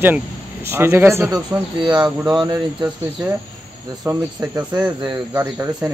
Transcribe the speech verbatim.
সেই জায়গায় শুনছি গুডাউনের ইনচার্জ কইছে যে শ্রমিক চাইতেছে যে গাড়িটারে